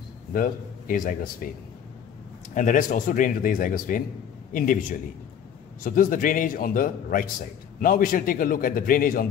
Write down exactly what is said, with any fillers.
the azygous vein. And the rest also drain into the azygous vein individually. So this is the drainage on the right side. Now we shall take a look at the drainage on